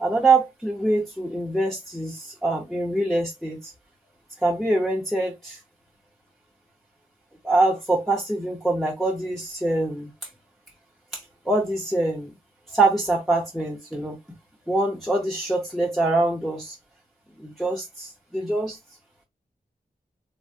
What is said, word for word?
Another way to invest is um in real estate. It can be a rented um for passive income, like all dis um all dis um service apartment, you know, one all dis short let around us, just they just